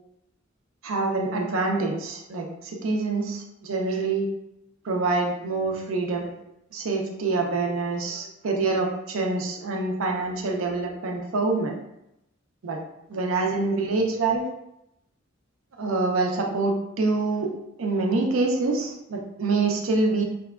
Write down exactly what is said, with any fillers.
have an advantage. Like citizens generally provide more freedom, safety awareness, career options, and financial development for women. But whereas in village life, uh, while supportive in many cases, but may still be